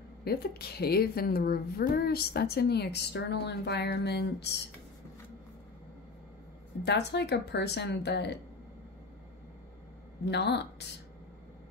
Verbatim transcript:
We have the Cave in the reverse. That's in the external environment. That's like a person that not